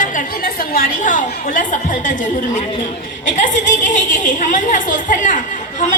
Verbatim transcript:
करथे ना संगवारी हो ओला सफलता जरूर मिलथे। एकर सिद्धि गेहे गेहे हमन ह सोचथन ना हमन